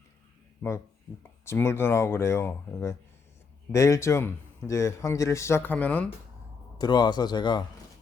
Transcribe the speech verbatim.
막 진물도 나오고 그래요. 그러니까 내일쯤 이제 환기를 시작하면은 들어와서 제가